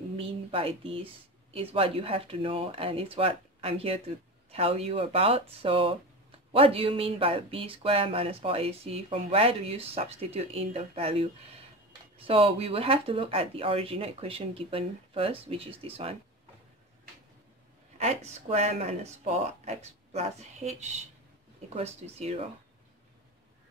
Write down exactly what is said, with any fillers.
mean by these is what you have to know, and it's what I'm here to tell you about. So what do you mean by b squared minus four a c? From where do you substitute in the value? So we will have to look at the original equation given first, which is this one. X squared minus four x plus h equals to zero.